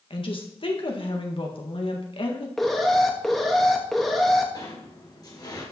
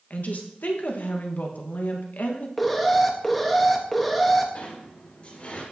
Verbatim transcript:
And just think of having both a lamp and the